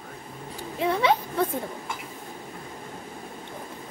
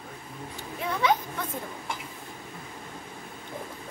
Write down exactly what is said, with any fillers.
E vabbè, poi si